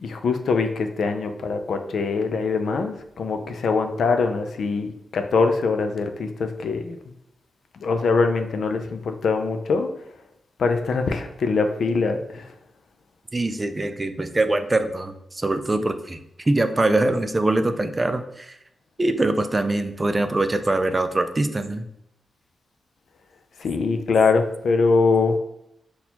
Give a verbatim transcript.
Y justo vi que este año para Coachella y demás, como que se aguantaron así catorce horas de artistas que, o sea, realmente no les importaba mucho para estar adelante en la fila. Sí, se tiene que, pues, que aguantar, ¿no? Sobre todo porque ya pagaron ese boleto tan caro. Y, pero pues también podrían aprovechar para ver a otro artista, ¿no? Sí, claro, pero